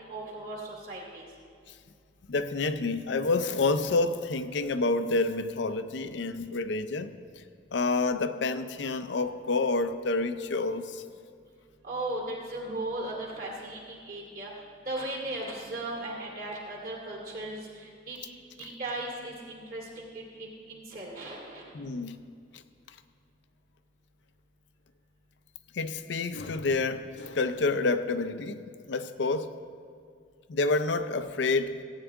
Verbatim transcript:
of our societies. Definitely. I was also thinking about their mythology and religion, uh, the pantheon of God, the rituals. Oh, that's a whole other fascinating area. The way they observe and adapt other cultures' de- details is interesting in, in itself. Hmm. It speaks to their culture adaptability, I suppose. They were not afraid